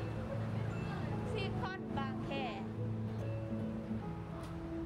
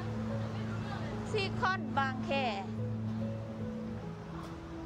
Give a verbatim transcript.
ซีคอนบางแค